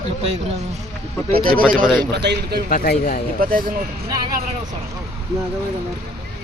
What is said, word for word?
ಇಪ್ಪತ್ತೈದು ಇಪ್ಪತ್ತೈದು ಇಪ್ಪತ್ತೈದು ನೋಡ್ರಿ.